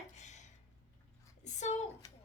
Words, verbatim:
So